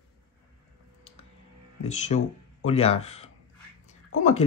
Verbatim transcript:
Deixa eu olhar. Como aquele